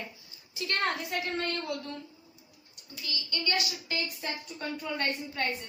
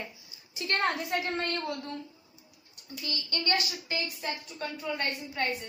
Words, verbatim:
ठीक है ना। द सेकंड मैं ये बोल दूं कि India should take steps to control rising prices.